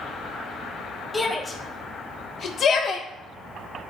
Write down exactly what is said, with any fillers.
Damn it! Damn it!